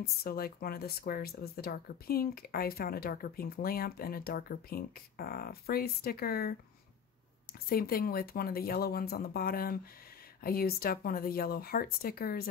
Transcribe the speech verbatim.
So like one of the squares that was the darker pink, I found a darker pink lamp and a darker pink uh, phrase sticker. Same thing with one of the yellow ones on the bottom. I used up one of the yellow heart stickers